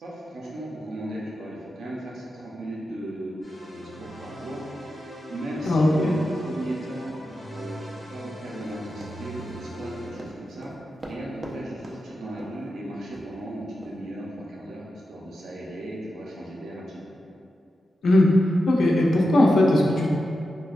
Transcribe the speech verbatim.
Ça franchement recommandé, tu vois? Il faut quand même faire ces trente minutes de de de sport par jour. Même Ah si dans les OK. premiers temps, heu, tu peux pas faire une intensité de squat ou des choses comme ça et après juste sortir dans la rue et marcher pendant une petite demi heure, trois quarts d'heure, histoire de s'aérer, tu vois? Changer d'air un petit peu. Mmh. OK et pourquoi en fait est-ce que tu